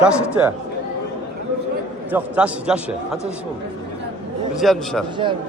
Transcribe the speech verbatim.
Caşıcı. Yok caşı caşı. Kaç yaşım oldu? Güzelmişler. Güzel.